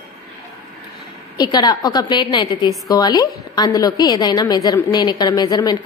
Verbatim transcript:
ఇక్కడ ఒక ప్లేట్ ని అయితే తీసుకోవాలి. అందులోకి ఏదైనా మెజర్ నేను ఇక్కడ మెజర్మెంట్